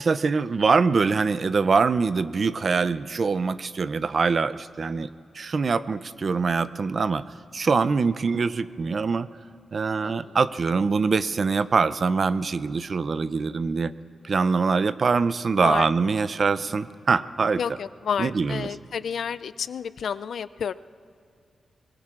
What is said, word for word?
Mesela senin var mı böyle, hani, ya da var mıydı büyük hayalin, "Şu olmak istiyorum." ya da hâlâ, işte, hani, "Şunu yapmak istiyorum hayatımda ama şu an mümkün gözükmüyor ama, eee, atıyorum bunu beş sene yaparsam ben bir şekilde şuralara gelirim." diye planlamalar yapar mısın? Daha Var. anı mı yaşarsın? Hah, Yok, harika. yok, Ne var. gibi Eee, mesela? kariyer için bir planlama yapıyorum.